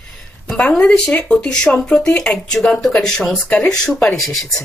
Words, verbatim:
বাংলাদেশে অতি সম্প্রতি এক যুগান্তকারী সংস্কারের সুপারিশ এসেছে।